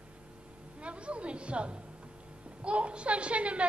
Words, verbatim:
Ne bedoel je zo? Kom, zou je zin in